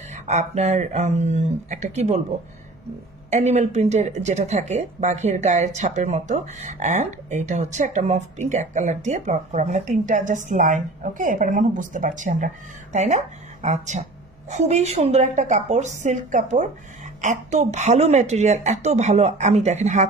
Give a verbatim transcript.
আপনার একটা কি বলবো অ্যানিমাল প্রিন্টের যেটা থাকে বাঘের গায়ের ছাপের মতো, অ্যান্ড এইটা হচ্ছে একটা মফ পিঙ্ক এক কালার দিয়ে প্লট করা, মানে তিনটা জাস্ট লাইন। ওকে, এবারে মনে বুঝতে পারছি আমরা, তাই না? আচ্ছা, খুবই সুন্দর একটা কাপড়, সিল্ক কাপড়, এত ভালো ম্যাটেরিয়াল, এত ভালো। আমি দেখেন হাত